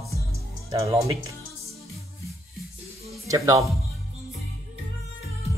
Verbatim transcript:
là lo mic chép đom